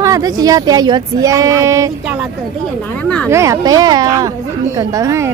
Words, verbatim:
À, tôi chỉ là tiền vừa gì ấy. Rồi à bé à, cần tới hay